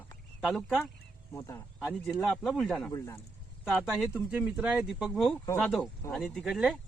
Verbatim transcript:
तालुका मोताळा आणि जिल्हा आपला बुलढाणा बुलढाणा तर आता हे तुमचे मित्र आहे दीपक भाऊ जाधव आणि तिकडले